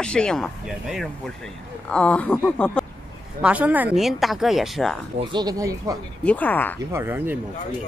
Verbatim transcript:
适应吗？也没人不适应。哦，马叔，那您大哥也是啊？我哥跟他一块儿。一块儿啊？一块儿是内蒙福也